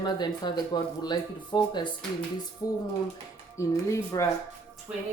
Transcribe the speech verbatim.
Mother and Father God would like you to focus in this full moon in Libra twenty